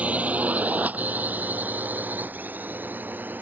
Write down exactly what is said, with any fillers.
(no speech)